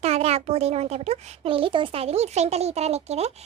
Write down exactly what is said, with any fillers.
ಆದರೆ ಆಗ್ಬೋದೇನೋ ಅಂತ ಹೇಳ್ಬಿಟ್ಟು ನಾನು ಇಲ್ಲಿ ತೋರಿಸ್ತಾ ಇದ್ದೀನಿ. ಇದು ಫ್ರಂಟಲ್ಲಿ ಈ ಥರ ನೆಕ್ ಇದೆ.